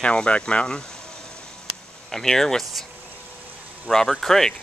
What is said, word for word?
Camelback Mountain. I'm here with Robert Craig.